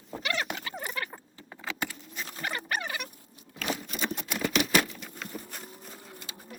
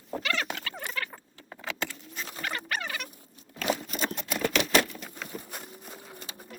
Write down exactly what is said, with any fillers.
(no speech)